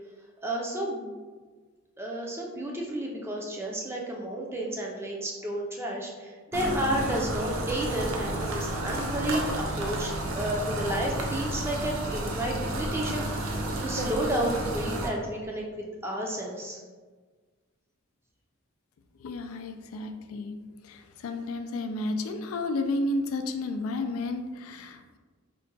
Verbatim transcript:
Uh, so uh, so beautifully, because just like a mountains and lakes don't rush, their art does not either, and this unhurried approach uh, to the life feels like an invite invitation to slow down, breathe, and reconnect with ourselves. Yeah, exactly. Sometimes I imagine how living in such an environment